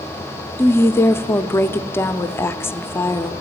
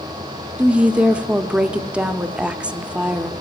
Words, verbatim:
Do ye therefore break it down with axe and fire,